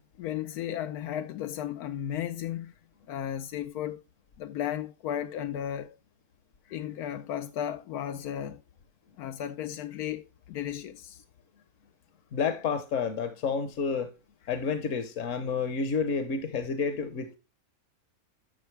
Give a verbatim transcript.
Wednesday and had the, some amazing uh, seafood. The blank white and uh, ink uh, pasta was uh, uh, surprisingly delicious. Black pasta, that sounds uh, adventurous. I'm uh, usually a bit hesitant with